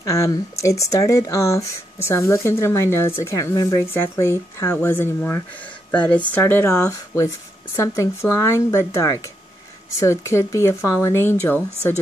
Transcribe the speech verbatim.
Um, it started off, so I'm looking through my notes, I can't remember exactly how it was anymore, but it started off with something flying but dark. So it could be a fallen angel, so just